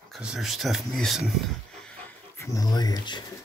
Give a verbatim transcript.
because there's stuff missing from the ledge.